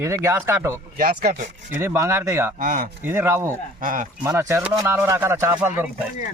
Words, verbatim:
ఇది గ్యాస్ కాటు గ్యాస్ కాటు ఇది బంగారు తీగ ఇది రవ్వు మన చెరువులో నాలుగు రకాల చేపలు దొరుకుతాయి.